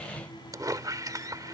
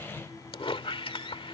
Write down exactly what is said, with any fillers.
(no speech)